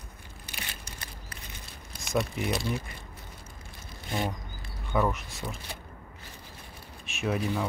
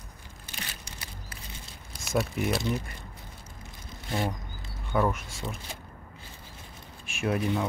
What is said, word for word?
Соперник. О, хороший сорт. Еще один